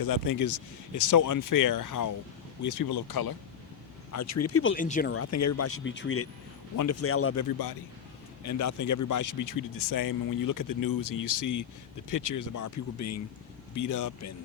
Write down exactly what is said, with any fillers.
because I think it's, it's so unfair how we as people of color are treated. People in general, I think everybody should be treated wonderfully. I love everybody, and I think everybody should be treated the same. And when you look at the news and you see the pictures of our people being beat up and